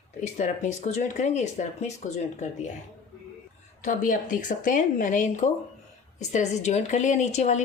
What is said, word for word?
तो इस तरफ में इसको ज्वाइंट करेंगे, इस तरफ में इसको ज्वाइंट कर दिया है। तो अभी आप देख सकते हैं मैंने इनको इस तरह से ज्वाइंट कर लिया नीचे वाली